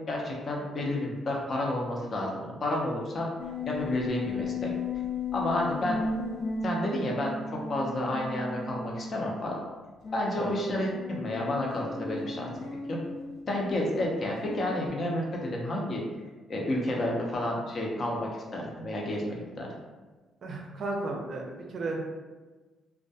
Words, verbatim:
gerçekten belli bir miktar paran olması lazım. Hani paran olursa yapabileceğin bir meslek. Ama hani ben, sen dedin ya ben çok fazla aynı yerde kalmak istemem falan. Bence o işlere gitme ya, bana kalırsa benim şahsi fikrim. Sen gez et yani. Peki hani Güney Amerika dedin, hangi e, ülkelerde falan şey kalmak istersin veya gezmek istersin? Kankam e, bir kere